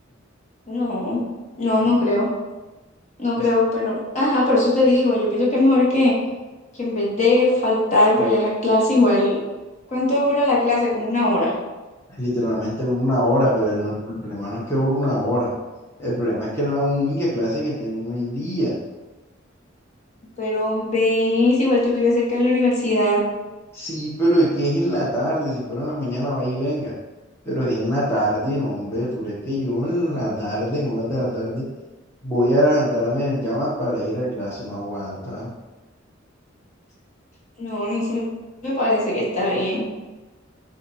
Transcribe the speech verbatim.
No, no, no creo. No creo, pero, ajá, por eso te digo, yo pienso que es mejor que, que en vez de faltar, vaya a la clase igual. ¿Cuánto dura la clase? Como una hora. Literalmente una hora, pero el, el problema no es que dure una hora. El problema es que no es una única clase que tengo en el día. Pero ven, si igual tú vives cerca de la universidad. Sí, pero es que es en la tarde, si fuera en la mañana va y venga. Pero es en la tarde, no, hombre, tú ves que yo en la tarde, en horas de la tarde, voy a levantarme en llama para ir a clase, no aguanta. No, a mí sí me parece que está bien.